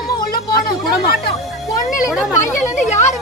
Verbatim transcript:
உள்ள போன விட மாட்டோம். பொண்ணுல இருந்து பையல இருந்து யாரு